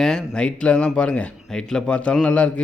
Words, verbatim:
நைட்லலாம் பாருங்கள், நைட்டில் பார்த்தாலும் நல்லாயிருக்கு.